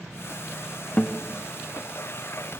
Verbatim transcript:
(no speech)